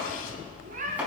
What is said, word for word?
(no speech)